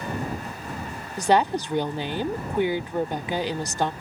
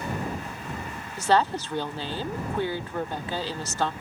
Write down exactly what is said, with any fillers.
Is that his real name? Queried Rebecca in astonishment.